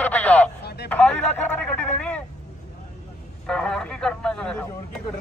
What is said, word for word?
रुपया अठाई लाख रुपए की गड्डी देनी है तो होर की करना